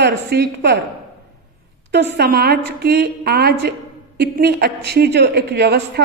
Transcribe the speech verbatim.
पर सीट पर, तो समाज की आज इतनी अच्छी जो एक व्यवस्था